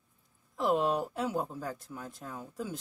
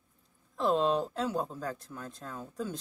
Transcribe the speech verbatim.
Hello all, and welcome back to my channel, The